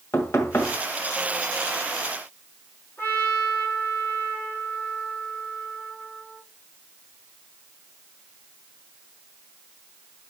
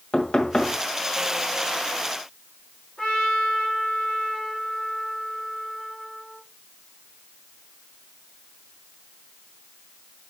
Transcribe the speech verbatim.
(no speech)